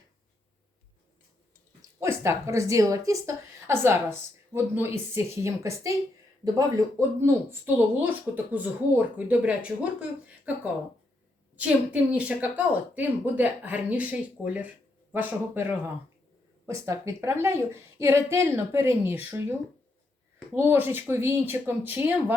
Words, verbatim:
Ось так розділила тісто, а зараз в одну із цих ємкостей добавлю одну столову ложку, таку з горкою, добрячою горкою какао. Чим темніше какао, тим буде гарніший колір вашого пирога. Ось так відправляю і ретельно перемішую ложечкою, вінчиком, чим